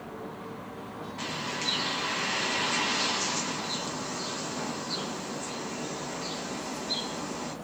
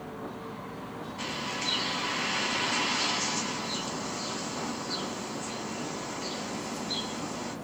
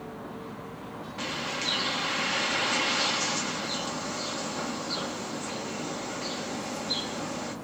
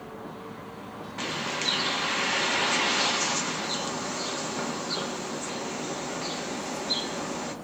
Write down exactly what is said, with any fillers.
(no speech)